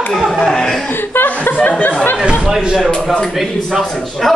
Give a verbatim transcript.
Making sausage.